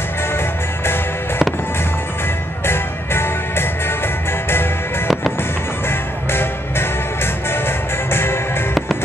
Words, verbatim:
(no speech)